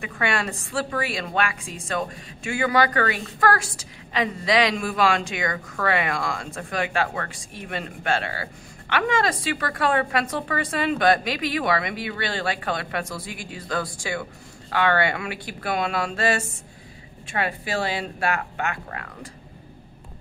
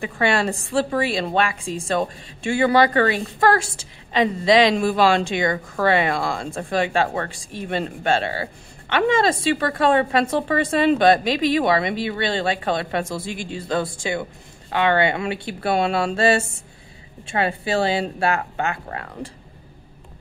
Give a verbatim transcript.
The crayon is slippery and waxy, so do your markering first and then move on to your crayons. I feel like that works even better. I'm not a super colored pencil person, but maybe you are. Maybe you really like colored pencils. You could use those too. All right, I'm gonna keep going on this, try to fill in that background.